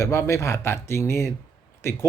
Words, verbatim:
เกิดว่าไม่ผ่าตัดจริงนี่ติดคุก